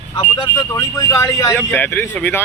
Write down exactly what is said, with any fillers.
अब उधर से थोड़ी कोई गाड़ी आई है। बेहतरीन सुविधा